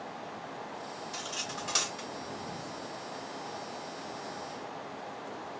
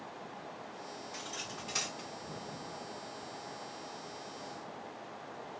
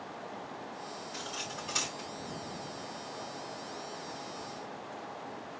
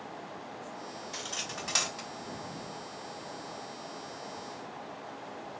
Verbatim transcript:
(no speech)